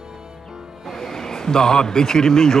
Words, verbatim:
Daha Bekir'imin